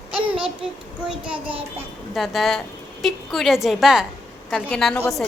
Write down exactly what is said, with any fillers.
দাদা পিপ কইরা যাইবা কালকে নানু বাসায়